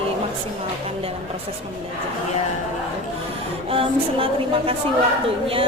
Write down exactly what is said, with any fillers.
maksimalkan dalam proses pembelajaran. Ya. Um, Sena terima kasih waktunya.